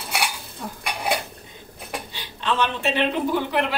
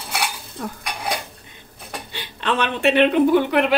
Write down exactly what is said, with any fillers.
আমার মতন এরকম ভুল করবে